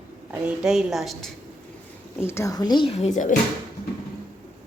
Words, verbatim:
আর এটাই লাস্ট, এইটা হলেই হয়ে যাবে।